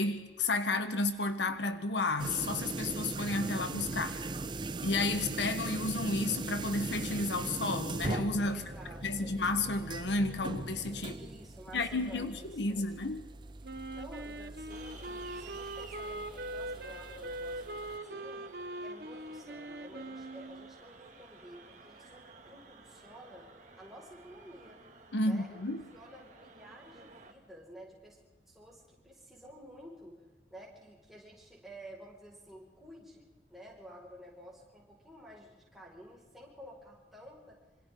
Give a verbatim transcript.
sai caro transportar para doar, só se as pessoas forem até lá buscar. E aí eles pegam e usam isso para poder fertilizar o solo, né? Usa uma espécie de massa orgânica, algo desse tipo. Isso, e aí reutiliza, né? Então, assim, é muito sério. A gente tem que entender que isso impulsiona a nossa economia, né? Impulsiona milhares de vidas, né? De pessoas que precisam muito, né? Que, que a gente, é, vamos dizer assim, cuide, né, do agronegócio com um pouquinho mais de carinho, sem colocar tanta